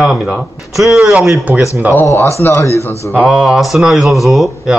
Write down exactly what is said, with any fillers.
합니다. 주요 영입 보겠습니다. 어, 아스나위 선수. 아, 아스나위 선수. 야,